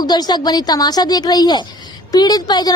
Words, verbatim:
दर्शक बनी तमाशा देख रही है। पीड़ित परिजन